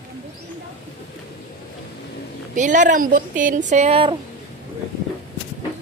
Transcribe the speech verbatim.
Pila rambutin, sir?